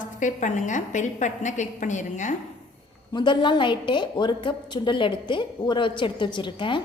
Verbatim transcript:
Subscribe பண்ணுங்கள், bell பட்டனை click பண்ணிடுங்க. முதல் நாள் நைட்டே ஒரு கப் சுண்டல் எடுத்து ஊற வச்சு எடுத்து வச்சுருக்கேன்.